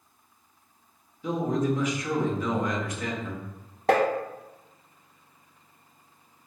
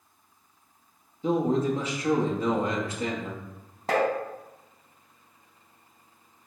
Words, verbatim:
Don't really much truly. No, I understand him.